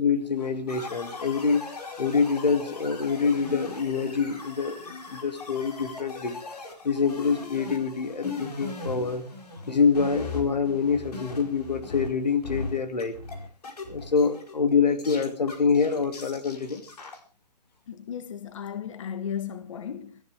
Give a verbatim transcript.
builds imagination. Every every reader's uh, every reader imagine the, the story differently. This encourages creativity and thinking power. This is why why many successful people say reading changed their life. So, would you like to add something here, or shall I continue? Yes, yes, I will add here some point.